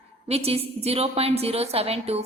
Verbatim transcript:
which is zero point zero seven two